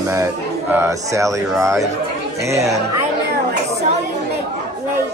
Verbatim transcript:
met uh, Sally Ride, and I know I saw you make, make